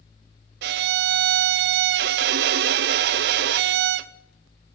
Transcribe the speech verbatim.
(no speech)